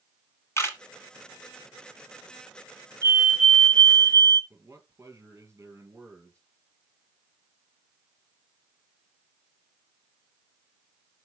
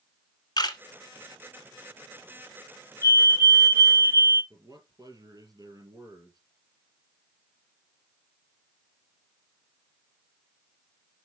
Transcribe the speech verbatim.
But what pleasure is there in words?